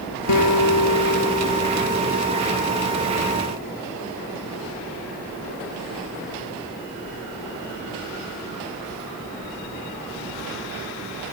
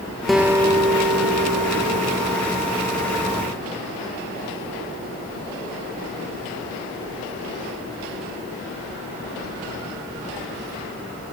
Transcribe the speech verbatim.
(no speech)